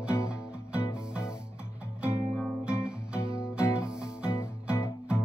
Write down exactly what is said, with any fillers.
(no speech)